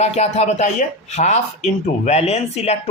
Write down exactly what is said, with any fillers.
क्या था बताइए, हाफ इंटू वैलेंस इलेक्ट्रॉन